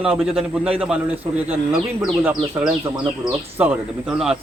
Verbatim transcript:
नाव अभिजित आणि पुन्हा एकदा मालवणी स्टुडिओच्या नवीन व्हिडिओमध्ये आपलं सगळ्यांचं मनपूर्वक स्वागत आहे. मित्रांनो, आज